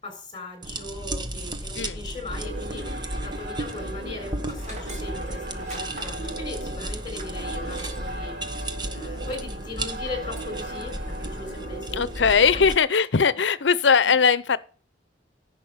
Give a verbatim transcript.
passaggio che che non Mh. finisce mai e quindi la biologia può rimanere un passaggio sempre quindi sicuramente le direi una questione di ehm, poi di di non dire troppo di sì, dicelo sempre di sì. Okay. Questo è l'hai impa